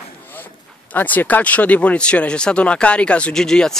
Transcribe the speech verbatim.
Anzi è calcio di punizione, c'è stata una carica su Gigi Iazzi.